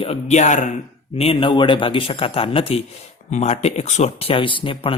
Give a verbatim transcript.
અગિયાર ને નવ વડે ભાગી શકાતા નથી, માટે એકસો અઠ્યાવીસ ને પણ